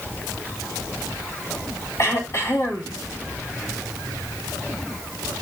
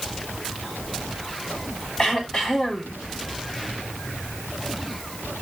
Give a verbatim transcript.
(no speech)